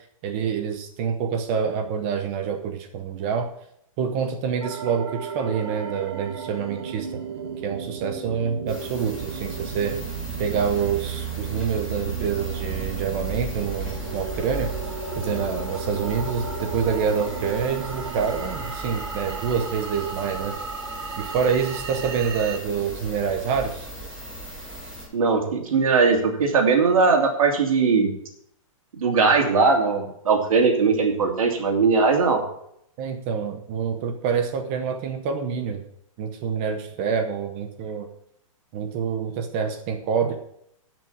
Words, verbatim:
Ele- eles têm um pouco essa abordagem na geopolítica mundial, por conta também desse lobby que eu te falei, né, da, da indústria armamentista, que é um sucesso absoluto. Assim, se você pegar os, os números das empresas de, de armamento no, na Ucrânia, quer dizer, na, nos Estados Unidos, depois da guerra da Ucrânia, eles lucraram, assim, né, duas, três vezes mais, né? E fora isso, você está sabendo da, dos minerais raros? Não, que, que mineralização? Eu fiquei sabendo da, da parte de, do gás lá, na, da Ucrânia também, que era importante, mas minerais não. É, então, o- pelo que parece, a Ucrânia ela tem muito alumínio, muito minério de ferro, muito, muito, muitas terras que tem cobre.